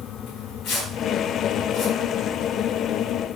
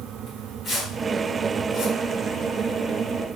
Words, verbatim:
(no speech)